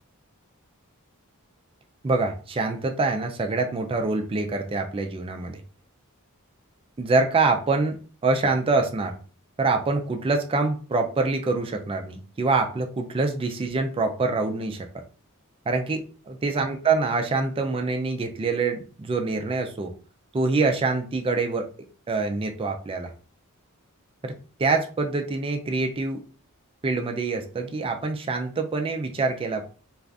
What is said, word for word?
बघा, शांतता आहे ना सगळ्यात मोठा रोल प्ले करते आपल्या जीवनामध्ये. जर का आपण अशांत असणार, तर आपण कुठलंच काम प्रॉपरली करू शकणार नाही किंवा आपलं कुठलंच डिसिजन प्रॉपर राहू नाही शकत. कारण की ते सांगतात ना, अशांत मनेने घेतलेला जो निर्णय असतो, तोही अशांतीकडे व अ, नेतो आपल्याला. तर त्याच पद्धतीने क्रिएटिव्ह फील्डमध्येही असतं, की आपण शांतपणे विचार केला